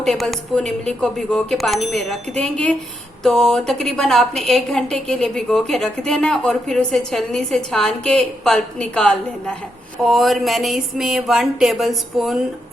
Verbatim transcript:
Table spoon इमली को भिगो के पानी में रख देंगे। तो तकरीबन आपने एक घंटे के लिए भिगो के रख देना है और फिर उसे छलनी से छान के पल्प निकाल लेना है। और मैंने इसमें वन टेबल स्पून